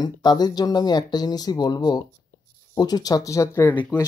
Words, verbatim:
তাদের জন্য আমি একটা জিনিসই বলবো, প্রচুর ছাত্রছাত্রীরা রিকোয়েস্ট